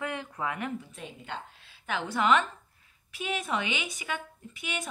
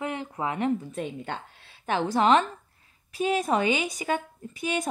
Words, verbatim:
을 구하는 문제입니다. 자, 우선 P에서의 시각, P에서